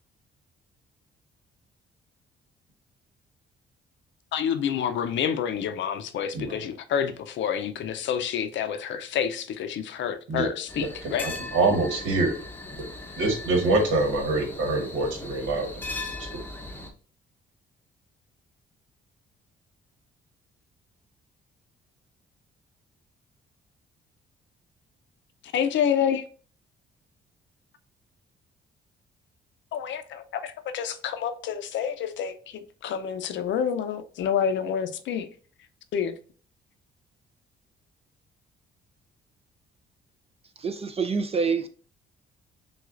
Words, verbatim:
So you'd be more remembering your mom's voice because you heard it before and you can associate that with her face because you've heard Yeah, her I speak, can, I right? can almost hear it. This this one time I heard it, I heard a voice very loud. So, Hey Jada, you weird though. I wish people just come up to the stage if they keep coming into the room. I don't nobody don't want to speak. It's weird. This is for you, Sage.